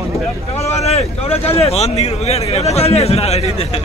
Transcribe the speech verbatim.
चौराचालीस